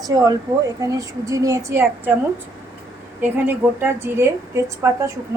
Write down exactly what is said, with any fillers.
আছে অল্প, এখানে সুজি নিয়েছি এক চামচ, এখানে গোটা জিরে, তেজপাতা, শুকনো